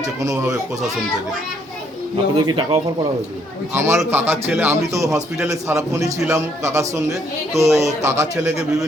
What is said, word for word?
যে কোনোভাবে প্রশাসন থেকে। আপনাদের কি টাকা অফার করা হয়েছে? আমার কাকার ছেলে, আমি তো হসপিটালে সারাক্ষণই ছিলাম কাকার সঙ্গে, তো কাকার ছেলেকে বিভিন্ন